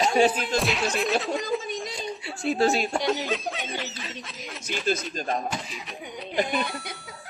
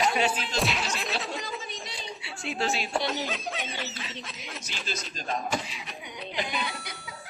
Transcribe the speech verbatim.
Sito, sito, sito. Sito, sito. Sito, sito, tama.